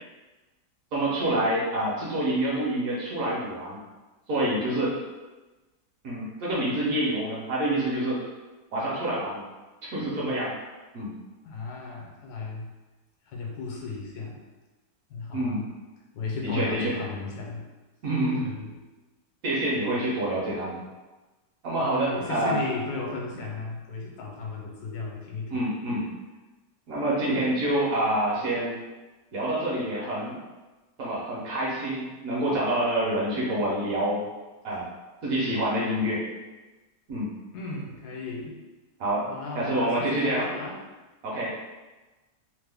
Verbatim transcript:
怎么出来啊、制作音乐、录音乐出来玩，所以就是嗯，这个名字夜游呢，它的意思就是晚上出来玩，就是这么样。嗯啊，看来很有故事一下，很好，嗯，我也去的多了解确的确，他们一下。嗯，谢谢你会去多了解他们。那么好的，也谢谢啊、你对我分享啊，我也去找他们的资料来听一听。嗯嗯，那么今天就啊、先聊到这里，也很这么很开心能够找到人去跟我聊啊、自己喜欢的音乐。嗯，嗯，可以，好，好，那我们下次我们就这次就这样。样了啊。OK。